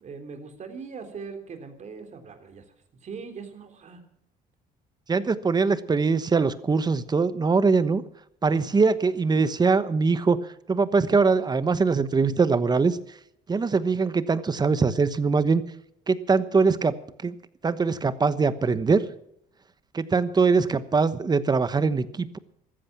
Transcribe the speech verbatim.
eh, me gustaría hacer que la empresa, bla, bla, ya sabes. Sí, ya es una hoja. Si antes ponía la experiencia, los cursos y todo, no, ahora ya no. Parecía que, y me decía mi hijo, no papá, es que ahora, además en las entrevistas laborales, ya no se fijan qué tanto sabes hacer, sino más bien qué tanto eres, cap- qué tanto eres capaz de aprender, qué tanto eres capaz de trabajar en equipo.